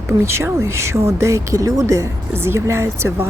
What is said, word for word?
Помічали, що деякі люди з'являються в